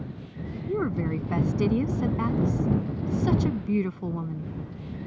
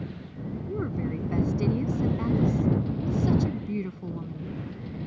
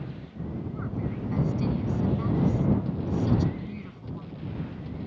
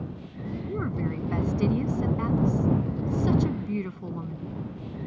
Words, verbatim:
You are very fastidious," said Athos; "such a beautiful woman!"